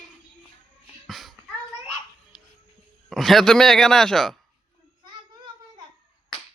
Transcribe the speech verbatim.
তুমি এখানে আসো।